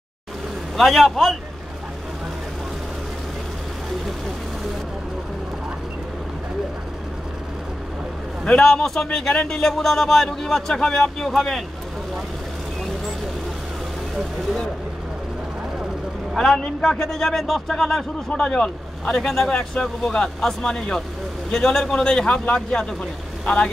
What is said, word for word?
राजा फल বেড়া মৌসুমি গ্যারান্টি লেবু দাদা ভাই রুগী বাচ্চা খাবে আপনিও খাবেন আর নিমকা খেতে যাবেন দশ টাকা লাগে শুধু সোঁটা জল আর এখানে দেখো একশো এক উপকার আসমানি জল যে জলের কোনো হাত লাগছে এতক্ষণে তার আগে